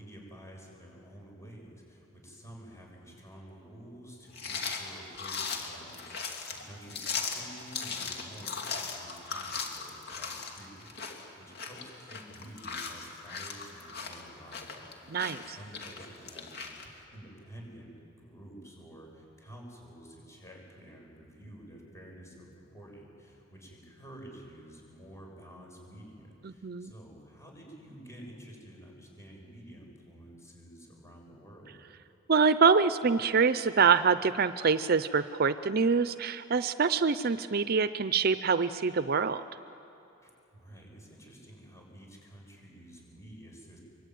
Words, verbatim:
media bias in their own ways, with some having strong rules to make Nice. Independent groups or councils to check and review the fairness of reporting, which encourages more balanced media. Mm-hmm. So, how did you get interested in understanding media influences around the world? Well, I've always been curious about how different places report the news, especially since media can shape how we see the world. Right. It's interesting how each country's media system